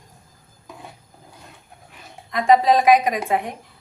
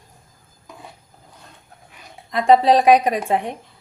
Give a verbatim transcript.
आता आपल्याला काय करायचं आहे,